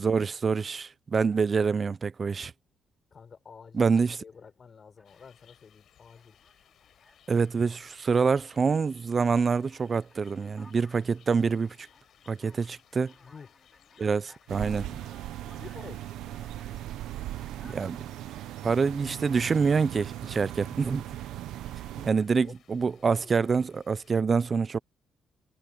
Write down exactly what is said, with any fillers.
Zor iş zor iş. Ben beceremiyorum pek o iş. Kanka acil Ben de işte sigarayı bırakman lazım ama ben sana söyleyeyim acil. evet ve şu sıralar son zamanlarda çok attırdım yani. Bir paketten biri bir buçuk pakete çıktı. Yuh. Biraz aynen. Ne para ettin? Ya para işte düşünmüyorsun ki içerken. Yani direkt Oğlum, bu askerden askerden sonra çok